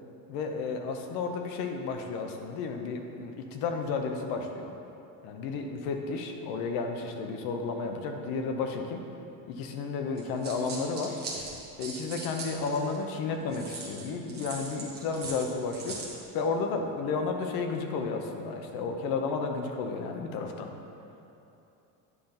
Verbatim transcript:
Ve e, aslında orada bir şey başlıyor aslında, değil mi? Bir iktidar mücadelesi başlıyor. Yani biri müfettiş, oraya gelmiş işte bir sorgulama yapacak. Diğeri başhekim. İkisinin de böyle kendi alanları var. E, ikisi de kendi alanlarını çiğnetmemek istiyor. Yani bir iktidar mücadelesi başlıyor. Ve orada da Leonardo şeye gıcık oluyor aslında. İşte o kel adama da gıcık oluyor yani bir taraftan.